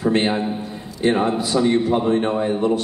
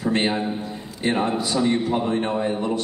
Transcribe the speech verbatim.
For me, I'm, you know, I'm, some of you probably know I had a little